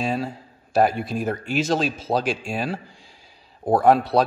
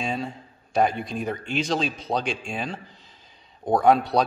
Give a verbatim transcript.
in that you can either easily plug it in or unplug